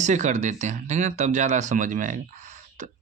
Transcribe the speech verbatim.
ऐसे कर देते हैं, ठीक है, तब ज़्यादा समझ में आएगा। तो